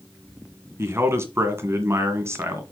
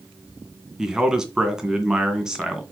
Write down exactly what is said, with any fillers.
He held his breath in admiring silence.